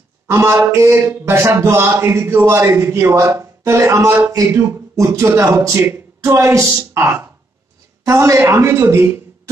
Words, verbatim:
আমার এর ব্যাসার্ধ আর, এদিকেও আর এদিকেও আর, তাহলে আমার এইটুক উচ্চতা হচ্ছে টুয়াইস আর। তাহলে আমি যদি